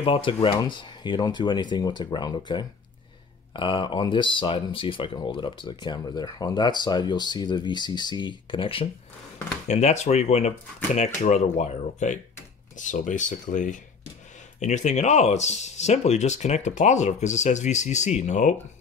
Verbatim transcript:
About the ground, you don't do anything with the ground, okay? Uh, on this side, let me see if I can hold it up to the camera there. On that side, you'll see the V C C connection, and that's where you're going to connect your other wire, okay? So basically, and you're thinking, oh, it's simple, you just connect the positive because it says V C C. Nope,